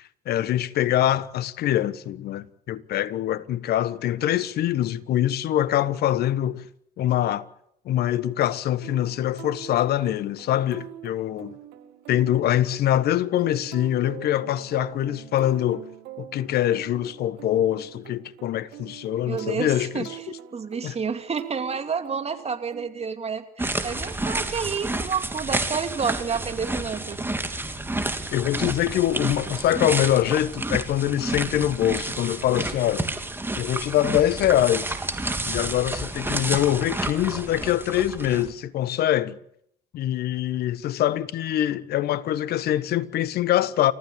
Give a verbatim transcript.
é a gente pegar as crianças, né? Eu pego aqui em casa, eu tenho três filhos e com isso eu acabo fazendo uma, uma educação financeira forçada neles, sabe? Eu tendo a ensinar desde o comecinho, eu lembro que eu ia passear com eles falando o que, que é juros compostos, o que, que, como é que funciona, Meu sabia? Deus, que... os bichinhos. Mas é bom, né, saber desde hoje, mas é... é que é isso, uma coisa, é que eles gostam de aprender finanças. Eu vou te dizer que o, o, sabe qual é o melhor jeito? É quando eles sentem no bolso, quando eu falo assim, olha, eu vou te dar dez reais e agora você tem que me devolver quinze daqui a três meses, você consegue? E você sabe que é uma coisa que assim, a gente sempre pensa em gastar.